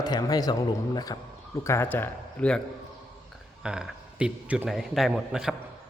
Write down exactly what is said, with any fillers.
แถมให้สองหลุมนะครับลูกค้าจะเลือกอ่าติดจุดไหนได้หมดนะครับ